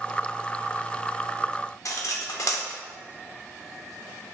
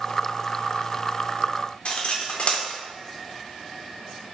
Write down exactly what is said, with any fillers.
(no speech)